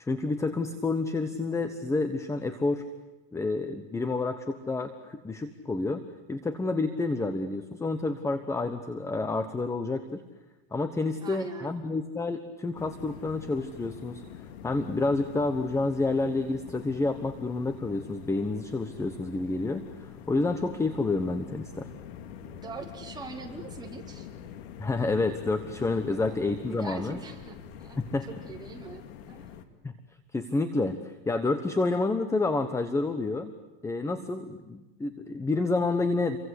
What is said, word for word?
Çünkü bir takım sporun içerisinde size düşen efor ve birim olarak çok daha düşük oluyor. Bir takımla birlikte mücadele ediyorsunuz. Onun tabii farklı ayrıntı, artıları olacaktır. Ama teniste Aynen. hem bireysel tüm kas gruplarını çalıştırıyorsunuz. Hem birazcık daha vuracağınız yerlerle ilgili strateji yapmak durumunda kalıyorsunuz. Beyninizi çalıştırıyorsunuz gibi geliyor. O yüzden çok keyif alıyorum ben de tenisten. Dört kişi oynadınız mı hiç? Evet, dört kişi oynadık. Özellikle eğitim zamanı. Gerçekten. Çok iyi değil mi? Kesinlikle. Ya dört kişi oynamanın da tabii avantajları oluyor. Ee, nasıl? Birim zamanda yine